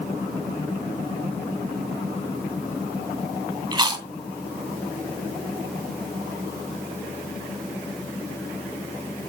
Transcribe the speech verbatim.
(no speech)